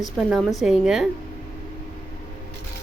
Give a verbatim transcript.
Miss பண்ணாமல் செய்யுங்க.